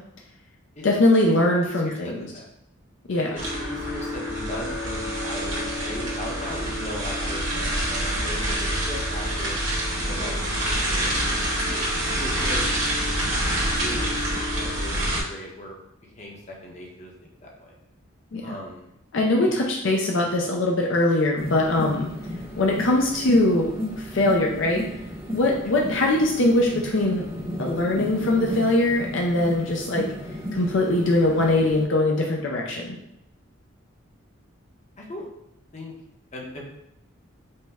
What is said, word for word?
Definitely learn from easier said than things. done. Yeah. Would it be easier said than done for me to either say it out loud, even though at first it may feel awkward, you know, just because being in grade where it became second nature to think that way. Yeah. Um, I know we touched base about this a little bit earlier, but um, when it comes to failure, right? What what how do you distinguish between uh, learning from the failure and then just like completely doing a one eighty and going a different direction? I don't think, um, if